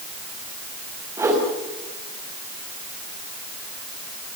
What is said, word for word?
(no speech)